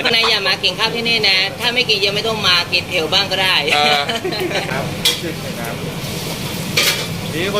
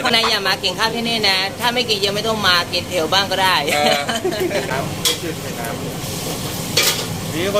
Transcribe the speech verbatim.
วันไหนอย่ามากินข้าวที่นี่นะถ้าไม่กินเยอะไม่ต้องมากินเอวบ้างก็ได้ครับไม่ใช่น้ำนี่